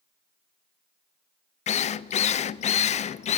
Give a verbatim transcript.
(no speech)